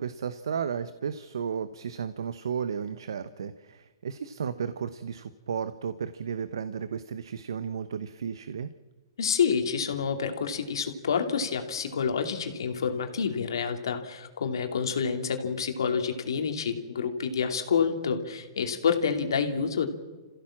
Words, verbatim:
questa strada e spesso si sentono sole o incerte. Esistono percorsi di supporto per chi deve prendere queste decisioni molto difficili? Sì, ci sono percorsi di supporto sia psicologici che informativi in realtà, come consulenze con psicologi clinici, gruppi di ascolto e sportelli d'aiuto